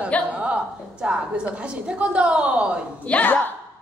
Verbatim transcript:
야. 자, 그래서 다시 태권도. 야. 야.